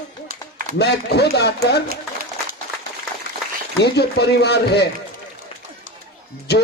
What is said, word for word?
मैं खुद आकर ये जो परिवार है जो